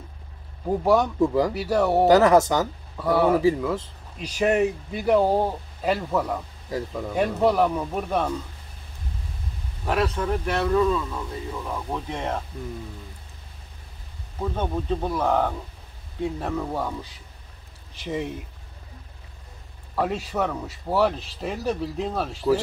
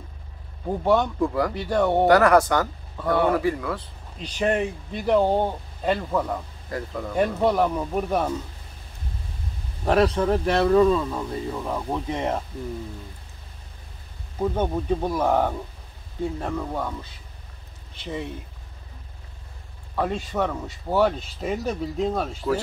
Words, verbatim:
Babam, Babam. Bir de o... Tane Hasan. Ha, onu bilmiyoruz. Şey, bir de o Elif Alam. Elif Alam. Elif Alam'ı buradan Karasarı Devroğlu'na veriyorlar, Koca'ya. Hmm. Burada bu Cıbıllağ'ın bilmemi varmış. Şey, Aliş varmış. Bu Aliş değil de bildiğin Aliş değil.